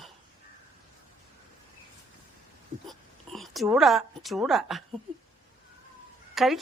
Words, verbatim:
ചൂടാ ചൂടാ കഴി